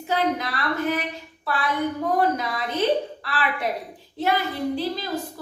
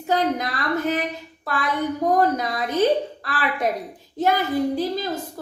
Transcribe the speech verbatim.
इसका नाम है पल्मोनरी आर्टरी, या हिंदी में उसको